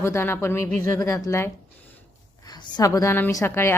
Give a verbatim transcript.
साबुदाणा पण मी भिजत घातलाय. साबुदाणा मी सकाळी